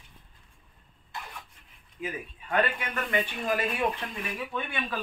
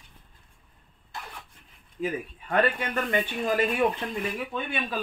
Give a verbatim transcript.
ये देखिए हर एक के अंदर मैचिंग वाले ही ऑप्शन मिलेंगे, कोई भी हम कलर